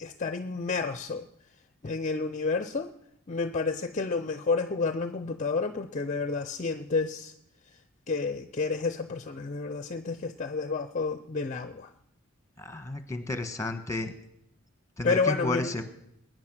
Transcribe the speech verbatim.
estar inmerso en el universo, me parece que lo mejor es jugarlo en computadora, porque de verdad sientes que, que eres esa persona, de verdad sientes que estás debajo del agua. Ah, qué interesante. Tener Pero que bueno, jugar mi, ese...